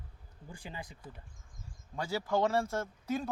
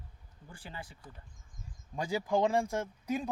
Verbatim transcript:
बुरशीनाशक सुद्धा म्हणजे फवारण्यांचं तीन